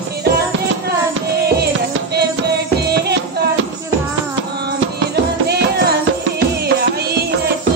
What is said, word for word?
(no speech)